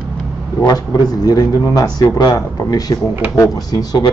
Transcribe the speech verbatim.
Eu acho que o brasileiro ainda não nasceu para mexer com, com roupa assim, sob